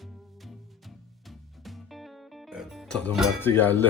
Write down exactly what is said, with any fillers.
Evet, tadım vakti geldi.